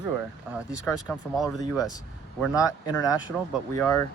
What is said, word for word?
everywhere. Uh, these cars come from all over the U S We're not international, but we are